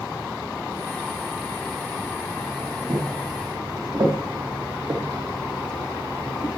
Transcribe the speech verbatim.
(no speech)